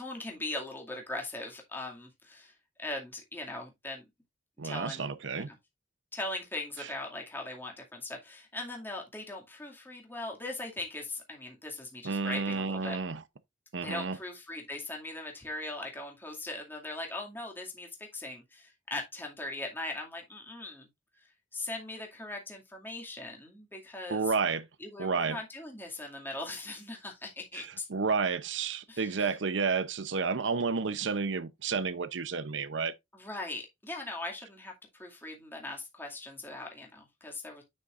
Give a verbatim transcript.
tone can be a little bit aggressive, um, and, you know, then Well, that's telling not you okay. know, telling things about, like, how they want different stuff, and then they'll they don't proofread well. This, I think, is I mean, this is me just griping a little bit. Mm, They don't mhm. proofread. They send me the material, I go and post it, and then they're like, "Oh, no, this needs fixing," at ten thirty at night. I'm like, "Mm-mm. Send me the correct information because Right, y we're we're right. not doing this in the middle of the night." Right, exactly, yeah, it's it's like, I'm I'm literally sending you sending what you send me, right? Right. Yeah, no, I shouldn't have to proofread and then ask questions about, you know, 'cause there was